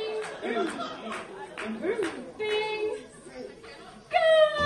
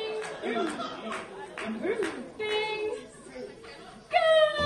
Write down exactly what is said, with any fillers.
Improvement.